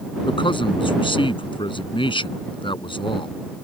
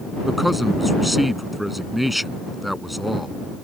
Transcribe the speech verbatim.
The cousin was received with resignation, but that was all.